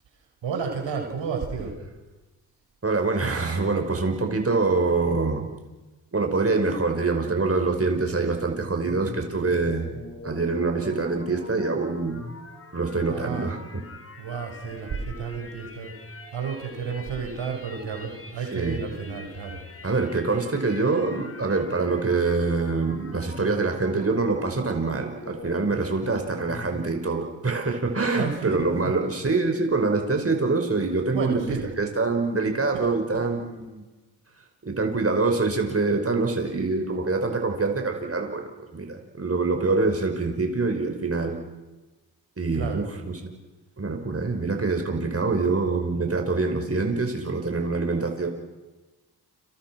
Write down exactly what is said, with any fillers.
Hola, ¿qué tal? ¿Cómo vas, tío? Hola, bueno, bueno, pues un poquito, bueno, podría ir mejor, diríamos. Tengo los, los dientes ahí bastante jodidos, que estuve ayer en una visita al dentista y aún lo estoy notando. Wow, wow, sí, la visita al dentista es algo que queremos evitar, pero que a ver, hay que ir al Sí. final, claro. A ver, que conste que yo, a ver, para lo que las historias de la gente, yo no lo paso tan mal. Al final me resulta hasta relajante y todo. Pero, ¿Ah, pero lo sí? malo, sí, sí, con la anestesia y todo eso. Y yo tengo un Bueno, dentista que sí. es tan delicado y tan y tan cuidadoso y siempre tal, no sé, y como que da tanta confianza que al final, bueno, pues mira, lo, lo peor es el principio y el final. Y, Claro. uff, no sé, una locura, ¿eh? Mira que es complicado, yo me trato bien los dientes y suelo tener una alimentación